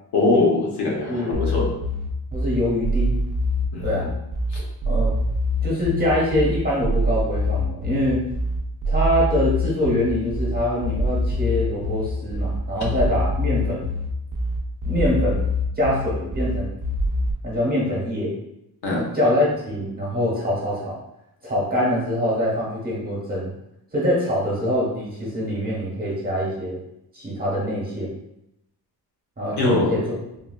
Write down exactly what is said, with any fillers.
哦，这个很不错。或是鱿鱼丁，对啊，呃，就是加一些一般萝卜糕不会放，因为它的制作原理就是它你要切萝卜丝嘛，然后再把面粉面粉加水变成那叫面粉液，嗯，搅在一起，然后炒炒炒，炒干了之后再放去电锅蒸。所以在炒的时候，你其实里面你可以加一些其他的内馅，然后就可以做。